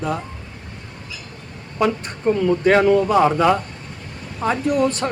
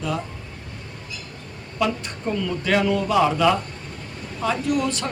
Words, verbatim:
ਦਾ ਪੰਥਕ ਮੁੱਦਿਆਂ ਨੂੰ ਉਭਾਰਦਾ। ਅੱਜ ਉਸ